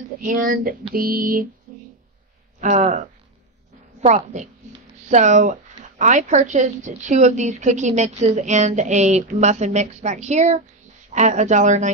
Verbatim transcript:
and the uh, frosting. So I purchased two of these cookie mixes and a muffin mix back here at a dollar ninety-nine.